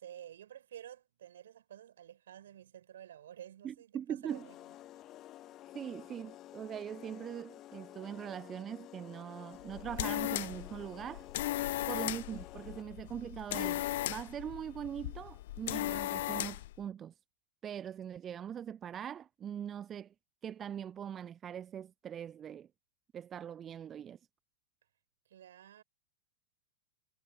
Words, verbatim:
sé, yo prefiero tener esas cosas alejadas de mi centro de labores, no sé si te pasa lo mismo. Sí, sí, o sea, yo siempre estuve en relaciones que no, no trabajáramos en el mismo lugar por lo mismo, porque se me hacía complicado el, va a ser muy bonito mientras estemos juntos, pero si nos llegamos a separar, no sé qué también puedo manejar ese estrés de, de estarlo viendo y eso. Claro.